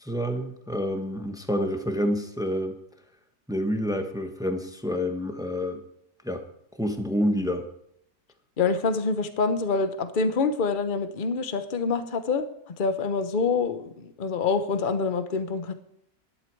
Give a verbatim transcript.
sozusagen. Ähm, und zwar 'ne Referenz, äh 'ne Real-Life-Referenz zu einem, äh, ja, großen Drogendealer. Ja, und ich fand's auf jeden Fall spannend, so weil ab dem Punkt, wo er dann ja mit ihm Geschäfte gemacht hatte, hat er auf einmal so also auch unter anderem ab dem Punkt hat